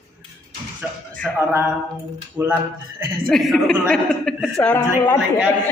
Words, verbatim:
Se seorang ulat, seorang ulat, seorang ulat ya.